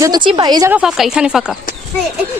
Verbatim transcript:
যত চিপা এই জায়গা ফাঁকা, এখানে ফাঁকা।